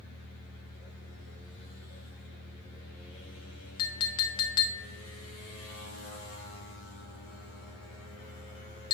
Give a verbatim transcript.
(no speech)